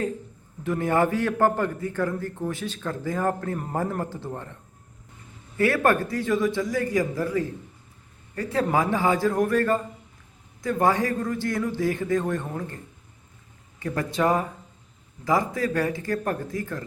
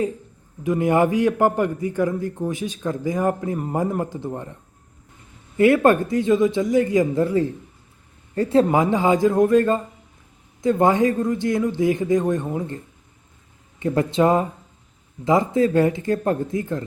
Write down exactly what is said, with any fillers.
ਦੁਨਿਆਵੀ ਆਪਾਂ ਭਗਤੀ ਕਰਨ ਦੀ ਕੋਸ਼ਿਸ਼ ਕਰਦੇ ਹਾਂ ਆਪਣੀ ਮਨਮਤ ਦੁਆਰਾ। ਇਹ ਭਗਤੀ ਜਦੋਂ ਚੱਲੇਗੀ ਅੰਦਰਲੀ, ਇੱਥੇ ਮਨ ਹਾਜ਼ਰ ਹੋਵੇਗਾ ਤੇ ਵਾਹਿਗੁਰੂ ਜੀ ਇਹਨੂੰ ਦੇਖਦੇ ਹੋਏ ਹੋਣਗੇ ਕਿ ਬੱਚਾ ਦਰ 'ਤੇ ਬੈਠ ਕੇ ਭਗਤੀ ਕਰ